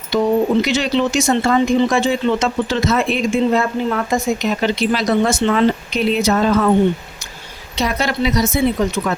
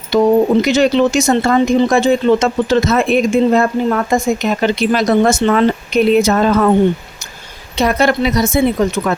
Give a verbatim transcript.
तो उनकी जो इकलौती संतान थी, उनका जो इकलौता पुत्र था, एक दिन वह अपनी माता से कहकर कि मैं गंगा स्नान के लिए जा रहा हूँ कहकर अपने घर से निकल चुका